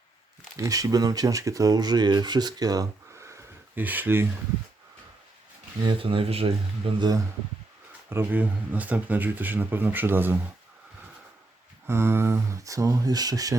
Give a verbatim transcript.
Jeśli będą ciężkie, to użyję je wszystkie, a jeśli nie, to najwyżej będę robił następne drzwi, to się na pewno przydadzą. Co jeszcze chciałem